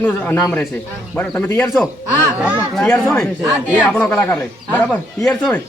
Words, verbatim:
નામ રહેશે બરાબર તમે તૈયાર છો તૈયાર છો ને એ આપણો કલાકાર રહે બરાબર તૈયાર છો ને